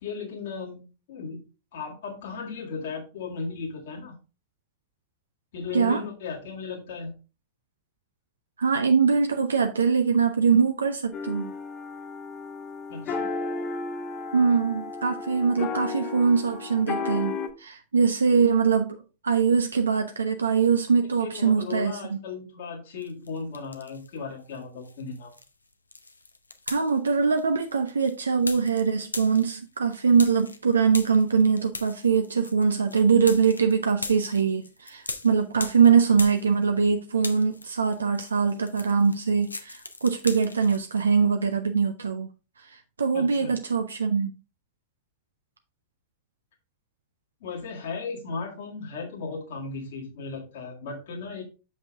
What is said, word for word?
ये लेकिन अ, आप अब कहाँ डिलीट होता है? ऐप तो अब नहीं डिलीट होता है ना? ये तो क्या? इनबिल्ट होके आते हैं मुझे लगता है। हाँ, इनबिल्ट होके आते हैं, लेकिन आप रिमूव कर सकते हो। अच्छा। हम्म काफी मतलब काफी फोन्स ऑप्शन देते हैं। जैसे मतलब आईओएस की बात करें तो आईओएस में तो लेकिन ऑप्शन होता है मोटोरोला ऐसे। आजकल थोड़ा अच्छी फोन बना रहा है, उसके बारे में क्या मतलब ओपिनियन आप? हाँ, मोटोरोला का भी काफी अच्छा वो है रिस्पॉन्स। काफी मतलब पुरानी कंपनी है तो काफी अच्छे फोन्स आते हैं, ड्यूरेबिलिटी भी काफी सही है। मतलब काफी मैंने सुना है कि मतलब एक फोन सात आठ साल तक आराम से कुछ बिगड़ता नहीं, उसका हैंग वगैरह भी नहीं होता वो। तो वो भी एक अच्छा। अच्छा ऑप्शन है। वैसे है, स्मार्टफोन है तो बहुत काम की चीज मुझे लगता है, बट ना